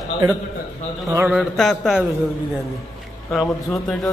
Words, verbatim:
এটা হ্যাঁ এটা তা তা বুঝি জানি আমাদের